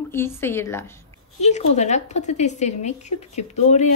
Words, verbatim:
İyi seyirler. İlk olarak patateslerimi küp küp doğrayacağım.